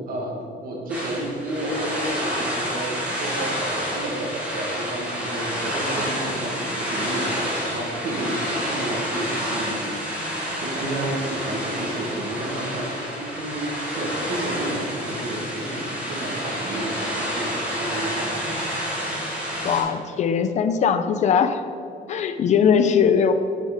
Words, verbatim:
呃，我记得因因为因为我之前在做过那个小学生体育的时候，我是那种体育组的，然后他有一次是我去参与，就是因为我喜欢足球，我觉得那个对足球这种就是基本上没有什么问题。哇，铁人三项听起来已经认识那种